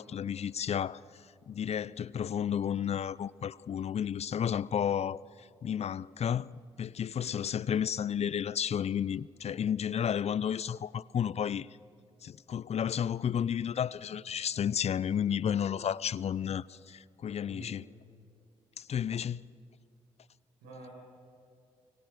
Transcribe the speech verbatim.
l'amicizia diretto e profondo con, con qualcuno, quindi questa cosa un po' mi manca perché forse l'ho sempre messa nelle relazioni, quindi cioè, in generale quando io sto con qualcuno poi se con quella persona con cui condivido tanto di solito ci sto insieme, quindi poi non lo faccio con, con gli amici. Tu invece?